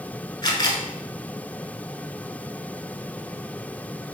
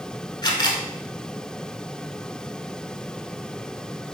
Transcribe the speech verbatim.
(no speech)